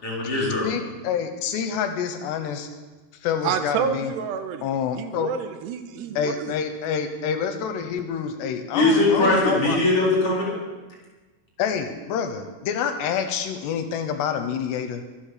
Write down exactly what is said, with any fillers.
See, hey, see how dishonest fellas I gotta be. You already. Um, he so, running. He, he hey, running. hey, hey, hey, let's go to Hebrews eight. Is it Christ the mediator of the covenant? Hey, brother, did I ask you anything about a mediator?